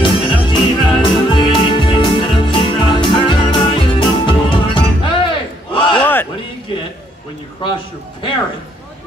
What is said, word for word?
What do you get when you cross your parent